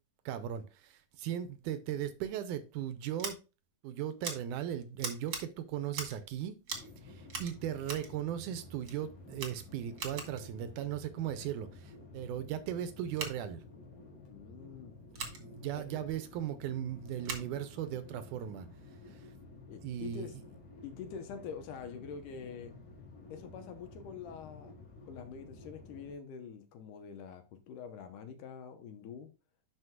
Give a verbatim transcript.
cabrón. Siente, te despegas de tu yo, tu yo terrenal, el, el yo que tú conoces aquí, y te reconoces tu yo espiritual, trascendental, no sé cómo decirlo, pero ya te ves tu yo real. Ya, ya ves como que el, el universo de otra forma. Y, y, y qué interesante, o sea, yo creo que eso pasa mucho con, la, con las meditaciones que vienen del, como de la cultura brahmánica o hindú,